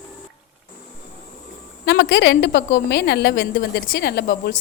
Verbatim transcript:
நமக்கு ரெண்டு பக்கமுமே நல்லா வெந்து வந்துருச்சு, நல்ல பபுள்ஸ்